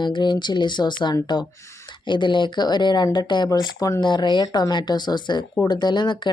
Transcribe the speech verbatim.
Green chilli സോസാണ് കേട്ടോ. ഇതിലേക്ക് ഒരു രണ്ട് ടേബിൾ സ്പൂൺ നിറയെ ടൊമാറ്റോ സോസ്, കൂടുതൽ